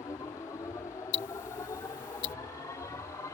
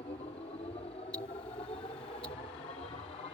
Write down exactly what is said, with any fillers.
(no speech)